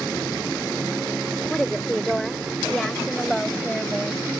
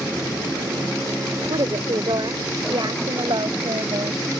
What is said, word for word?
What is it, Theodora? She asked in a low, clear voice.